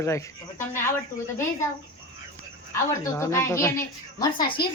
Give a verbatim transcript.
રાખ તમને આવડતું હોય તો બે જાવ આવડતું તો કાંઈ હે ને મરસા શીર